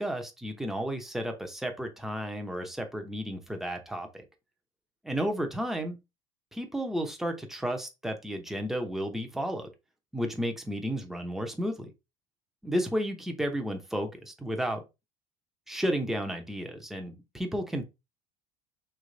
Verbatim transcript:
discussed, you can always set up a separate time or a separate meeting for that topic. And over time, people will start to trust that the agenda will be followed, which makes meetings run more smoothly. This way, you keep everyone focused without shutting down ideas, and people can